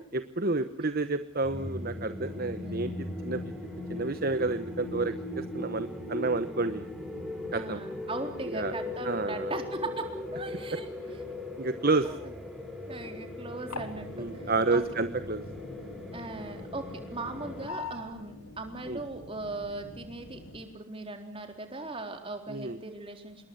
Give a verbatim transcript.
ఎప్పుడు ఎప్పుడు ఇదే చెప్తావు? నాకర్థం నే ఇదేంటిది చిన్న వి చిన్న విషయమే కదా! ఎందుకంత ఓవర్ యాక్షన్ చేస్తున్నాం అన్ అన్నామనుకోండి. ఖతం. ఔట్ ఇగ ఇగ ఖతం ఆ! టాటా. ఇంక క్లోజ్. ఇగ క్లోజ్ అన్నట్టు. హ్మ్. ఆ ఓకే. రోజుకంతా క్లోజ్. ఆహ్, ఓకే. మామూలుగా ఆహ్, హ్మ్. అమ్మాయిలు ఆహ్, తినేది ఇప్పుడు మీరన్నారు కదా! ఒక హ్మ్. Healthy relationship